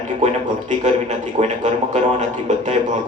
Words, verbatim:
કે કોઈને ભક્તિ કરવી નથી, કોઈને કર્મ કરવા નથી, બધાએ ભાગ